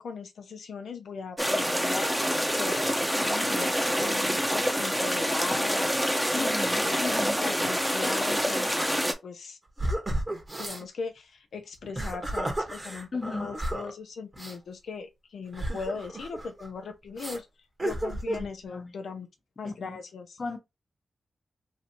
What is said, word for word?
con estas sesiones voy a pues digamos que expresar, ¿sabes? expresar un poco más todos esos sentimientos que, que no puedo decir o que tengo reprimidos. Yo confío en eso, doctora. Más gracias. Con